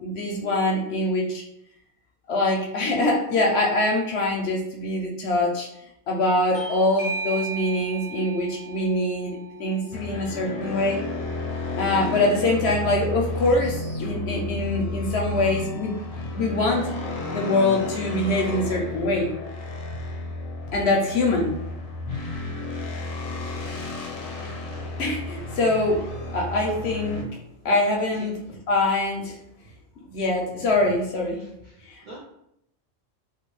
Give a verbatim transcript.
This one in which like yeah, I, I am trying just to be the touch about all those meanings in which we need things to be in a certain way, uh, but at the same time, like of course in, in, in in some ways we, we want the world to behave in a certain way, and that's human. So I I think I haven't find yet. Sorry, sorry.